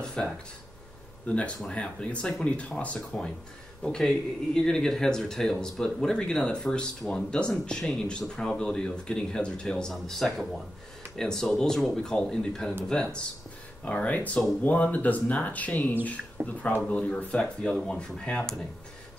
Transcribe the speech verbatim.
affect the next one happening. It's like when you toss a coin. Okay, you're going to get heads or tails, but whatever you get on that first one doesn't change the probability of getting heads or tails on the second one. And so those are what we call independent events. All right, so one does not change the probability or affect the other one from happening.